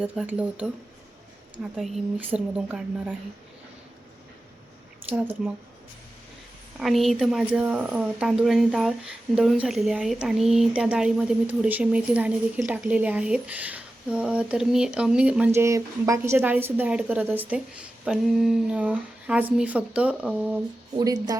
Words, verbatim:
घातलं होतं. आता ही मिक्सरमधून काढणार आहे. चला तर मग. आणि इथं माझं तांदूळ आणि डाळ दळून झालेले आहेत आणि त्या डाळीमध्ये मी थोडेसे मेथी दाणे देखील टाकलेले आहेत. तर मी मी म्हणजे बाकीच्या डाळीसुद्धा ॲड करत असते, पण आज मी फक्त उडीद डाळ